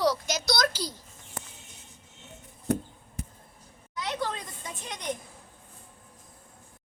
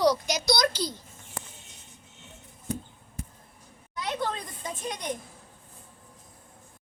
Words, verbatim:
হোক তে তোর কি তাই কবি কুত্তা ছেড়ে দে